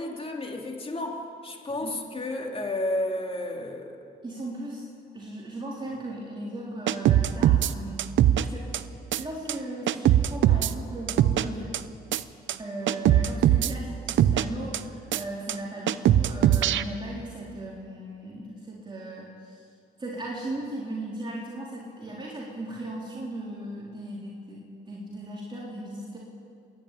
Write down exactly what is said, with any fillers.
les deux, mais effectivement, je pense que... Euh... Ils sont plus... Je, je pense quand même que les œuvres euh, d'art... Lorsque je prends par exemple euh, lorsque je dirais ce piano, euh, ça n'a pas du tout... Euh, ça n'a pas eu cette... Euh, cette, euh, cette alchimie qui est venue directement... Cette, il n'y a pas eu cette compréhension de, des, des, des, des acheteurs, des visiteurs.